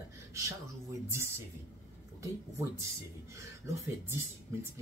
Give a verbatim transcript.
Chaque jour, vous voyez dix C V. Ok? Vous voyez dix C V. L'on fait dix multiplié